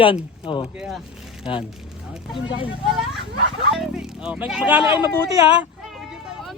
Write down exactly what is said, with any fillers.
Yan, oh. Yan. Oh, mag-alay ay mabuti ha.